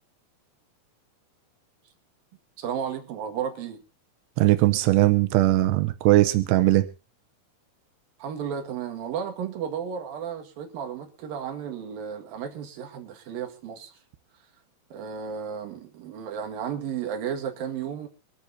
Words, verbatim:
السلام عليكم، اخبارك ايه؟ عليكم السلام. انت أنا كويس، انت عامل ايه؟ الحمد لله تمام. والله انا كنت بدور على شويه معلومات كده عن ال- الاماكن السياحه الداخليه في مصر. آم، يعني عندي اجازه كام يوم،